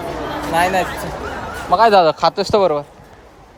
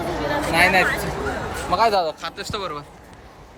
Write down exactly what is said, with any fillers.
नाही नाही मग काय दादा खातोस तर बरोबर